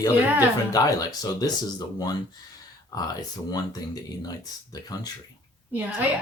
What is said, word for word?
the other yeah. different dialects. So this is the one, uh, it's the one thing that unites the country. Yeah, so. I,